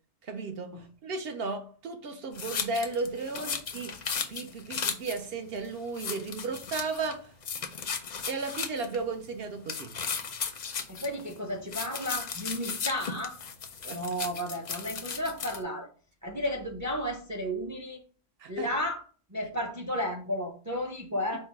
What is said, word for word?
capito? Invece no, tutto sto bordello, tre ore, pi, pi, pi, pi, pi, pi, assenti a lui che rimbrottava e alla fine l'abbiamo consegnato così. E poi di che cosa ci parla? Di umiltà? No, vabbè, non è così a parlare. A dire che dobbiamo essere umili, là mi è partito l'embolo, te lo dico, eh.